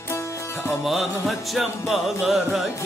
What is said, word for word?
Aman haçam bağlara